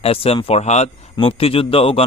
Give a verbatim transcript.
S M Farhad, মুক্তিযুদ্ধ ও